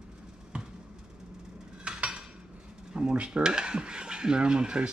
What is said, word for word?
I'm going to stir it, and then I'm going to taste